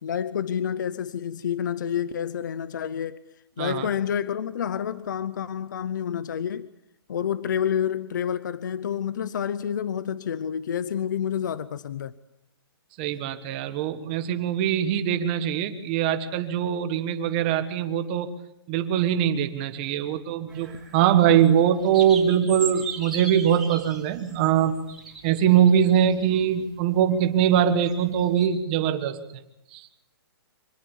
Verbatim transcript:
Life को जीना कैसे सी, सीखना चाहिए, कैसे रहना चाहिए। हाँ लाइफ को हाँ। एंजॉय करो, मतलब हर वक्त काम काम काम नहीं होना चाहिए। और वो ट्रेवल ट्रेवल करते हैं, तो मतलब सारी चीजें बहुत अच्छी है मूवी की। ऐसी मूवी मुझे ज्यादा पसंद है। सही बात है यार, वो ऐसी मूवी ही देखना चाहिए। ये आजकल जो रीमेक वगैरह आती हैं वो तो बिल्कुल ही नहीं देखना चाहिए। वो तो जो, हाँ भाई वो तो बिल्कुल मुझे भी बहुत पसंद है। आ, ऐसी मूवीज हैं कि उनको कितनी बार देखो तो भी जबरदस्त है।